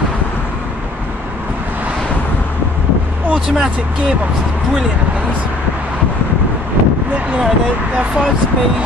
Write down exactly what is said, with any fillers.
Automatic gearbox is brilliant, and these, you know, they, they're five speed.